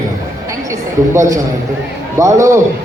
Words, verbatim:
ತುಂಬಾ ಚೆನ್ನಾಗಿತ್ತು. ಬಾಳು